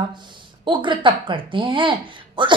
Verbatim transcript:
उग्र तप करते हैं